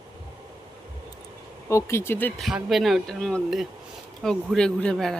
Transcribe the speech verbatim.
ও কিছুতে থাকবে না ওটার মধ্যে, ও ঘুরে ঘুরে বেড়াবে।